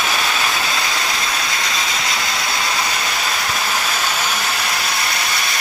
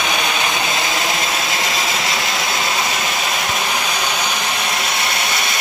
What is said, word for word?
(no speech)